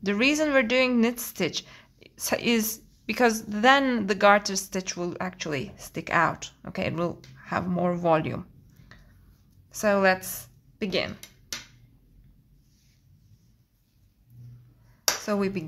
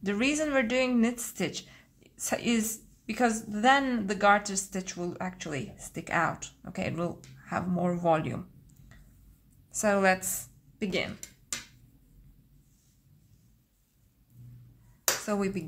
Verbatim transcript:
The reason we're doing knit stitch is because then the garter stitch will actually stick out. Okay, it will have more volume. So let's begin. So we begin.